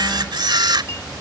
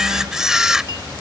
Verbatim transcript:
(no speech)